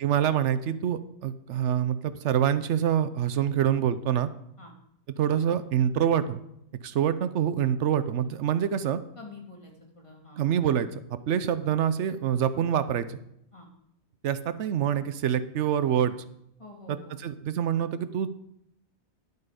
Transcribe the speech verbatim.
ती मला म्हणायची, "तू अ, हां, मतलब सर्वांशी असं हसून-खेळून बोलतो ना, तर थोडंसं इंट्रोव्हर्ट हो. एक्स्ट्रोव्हर्ट नको होऊ, इंट्रोव्हर्ट हो." म्हणजे म्हणजे कसं कमी बोलायचं थोडं. हां, कमी बोलायचं. आपले शब्द ना असे अ, जपून वापरायचे. हां. ते असतात ना, एक म्हण आहे की सिलेक्टिव्ह युअर वर्ड्स. हो, हो, तर हो. त्याचं तिचं म्हणणं होतं की तू